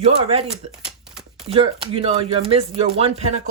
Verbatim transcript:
you're already, you're, you know, you're miss, you're one pentacle